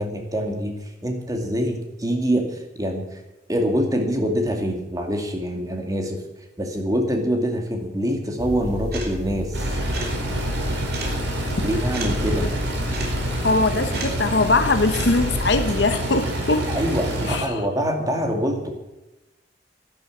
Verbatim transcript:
إنك تعمل إيه، أنت إزاي تيجي يعني رجولتك دي وديتها فين؟ معلش يعني أنا آسف، بس رجولتك دي وديتها فين؟ ليه تصور مراتك للناس؟ ليه تعمل كده؟ هو ده سكريبت، هو باعها بالفلوس عادي يعني. أيوه، باع هو باع باع رجولته.